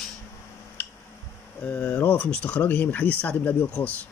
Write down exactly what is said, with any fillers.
روى في مستخرجه من حديث سعد بن ابي وقاص